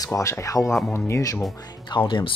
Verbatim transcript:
squash a whole lot more than usual. Called him